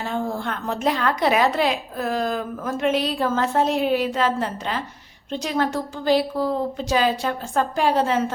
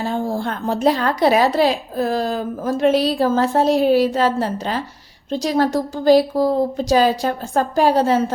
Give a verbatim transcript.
ನಾವು ಹಾ ಮೊದಲೇ ಹಾಕರೆ, ಆದರೆ ಒಂದು ವೇಳೆ ಈಗ ಮಸಾಲೆ ಇದಾದ ನಂತರ ರುಚಿಗೆ ಮತ್ತು ಉಪ್ಪು ಬೇಕು, ಉಪ್ಪು ಚ ಚ ಸಪ್ಪೆ ಆಗದಂತ